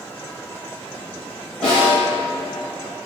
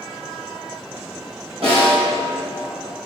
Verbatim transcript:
(no speech)